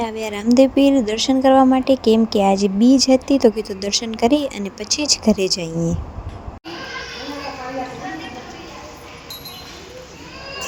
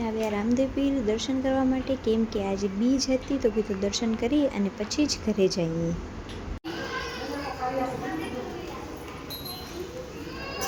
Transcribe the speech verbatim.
આવ્યા રામદેવ પીર દર્શન કરવા માટે, કેમ કે આજે બીજ હતી તો કીધું દર્શન કરી અને પછી જ ઘરે જઈએ.